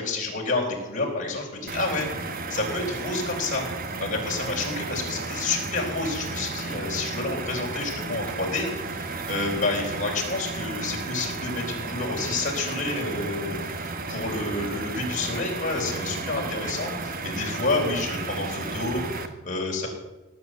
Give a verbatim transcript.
Si je regarde les couleurs, par exemple, je me dis, ah ouais, ça peut être rose comme ça. À la fois, ça m'a choqué parce que c'était super rose. Je me suis dit, euh, si je veux le représenter justement en trois D, euh, bah, il faudra que je pense que c'est possible de mettre une couleur aussi saturée euh, pour le, le lever du soleil. C'est super intéressant. Et des fois, oui, je le prends en photo. Euh, ça